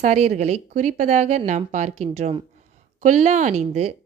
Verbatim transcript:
சாரியர்களை குறிப்பதாக நாம் பார்க்கின்றோம். கொல்லா அணிந்து